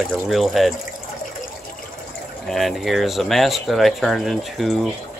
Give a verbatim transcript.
like a real head. And here's a mask that I turned into